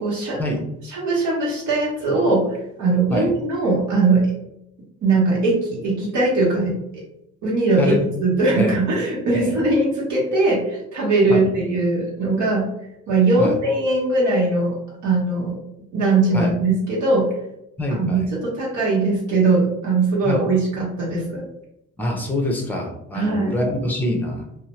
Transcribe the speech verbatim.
こう、しゃはい。しゃぶしゃぶしたやつを、あの、ウはい。ニの、あの、えなんか液液体というか、えウニのエキタレスというか、えうん、え、ええ。それにつけて食べるはい。っていうのが、ま、よんはい。せんえんぐらいの、あの、ランチはい。なんですけど、あの、はいはい。ちょっと高いですけど、あの、すごいはい。美味しかったです。あ、そうですか。あ、はい。羨ましいな。